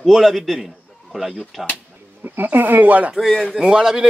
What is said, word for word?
Wola bidde bino kola yutta. Muwala. Muwala bine